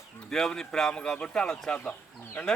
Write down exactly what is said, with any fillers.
దేవుని ప్రేమ కాబట్టి అలా చేద్దాం.